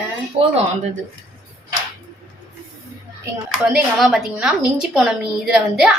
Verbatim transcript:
போதும் அந்த இது. எங்கள் இப்போ வந்து எங்கள் அம்மா பார்த்தீங்கன்னா மிஞ்சி போன மீ இதில் வந்து